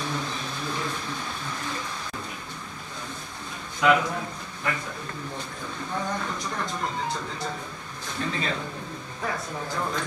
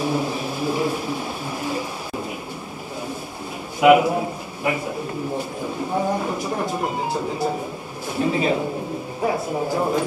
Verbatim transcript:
Sir రండి sir.